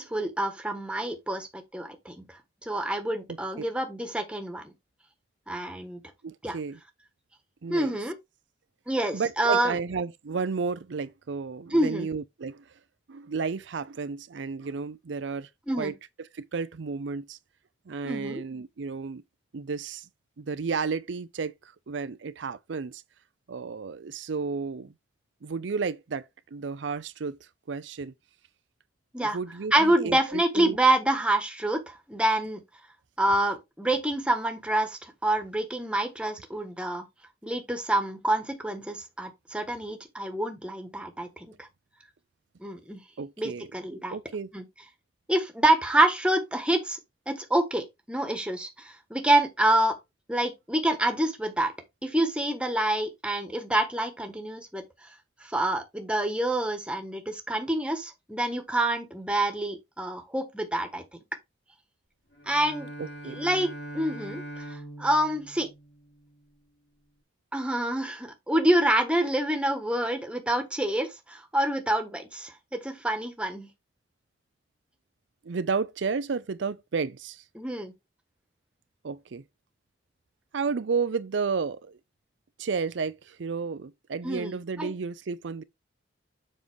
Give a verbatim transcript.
useful uh, from my perspective, I think. So I would uh, Okay. give up the second one. And yeah. Okay. Mm-hmm. Nice. Yes. But like Uh, I have one more, like uh, when mm-hmm. you like life happens, and you know there are Mm-hmm. quite difficult moments, Mm-hmm. and you know this the reality check when it happens. Uh, so would you like that the harsh truth question? Yeah. Would you I be would able definitely to? bear the harsh truth. Then uh, breaking someone trust or breaking my trust would uh, lead to some consequences at certain age. I won't like that, I think. Mm, Okay, basically that. okay. Mm. If that harsh truth hits, it's okay, no issues. We can uh like we can adjust with that. If you say the lie and if that lie continues with uh, with the years and it is continuous, then you can't barely uh, hope with that, I think. And Okay. like mhm. um see uh, would you rather live in a world without chairs or without beds? It's a funny one. Without chairs or without beds? Hmm. Okay. I would go with the chairs. Like, you know, at the end Hmm. of the day, you'll sleep on